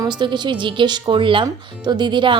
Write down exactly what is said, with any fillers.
সমস্ত কিছুই জিজ্ঞেস করলাম। তো দিদিরা